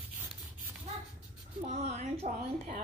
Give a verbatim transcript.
Come on, drawing pad.